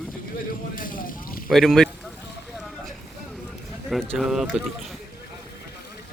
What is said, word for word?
വരുമ്പോൾ പ്രജാപതി